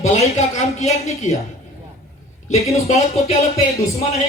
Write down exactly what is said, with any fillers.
भलाई का काम किया कि नहीं किया, लेकिन उस औरत को क्या लगता है ये दुश्मन है।